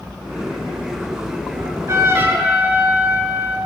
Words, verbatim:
(no speech)